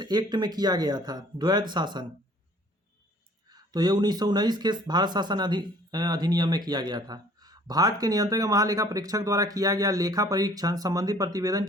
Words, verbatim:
Act में किया गया था, द्वैध शासन, तो ये उन्नीस सौ उन्नीस के भारत शासन अधिनियम में किया गया था। भारत के नियंत्रक महालेखा परीक्षक द्वारा किया गया लेखा परीक्षण संबंधी प्रतिवेदन